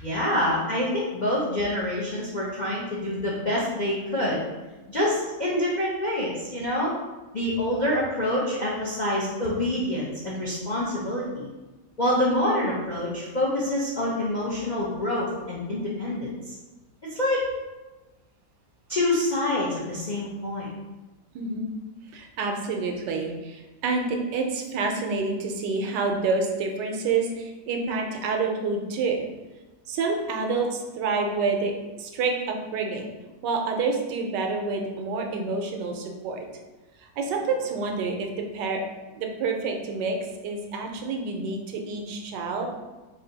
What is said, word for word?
Yeah, I think both generations were trying to do the best they could, just in different ways, you know? The older approach emphasized obedience and responsibility, while the modern approach focuses on emotional growth and independence. It's like two sides of the same coin. Absolutely. And it's fascinating to see how those differences impact adulthood too. Some adults thrive with strict upbringing, while others do better with more emotional support. I sometimes wonder if the, par- the perfect mix is actually unique to each child.